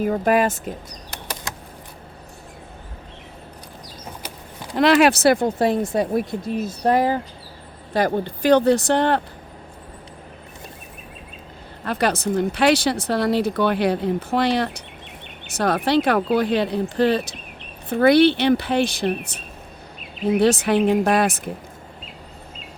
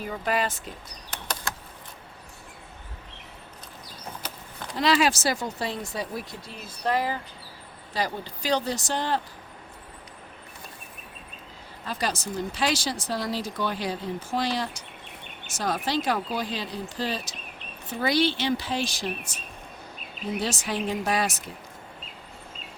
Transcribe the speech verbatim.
your basket. And I have several things that we could use there that would fill this up. I've got some impatiens that I need to go ahead and plant. So I think I'll go ahead and put three impatiens in this hanging basket.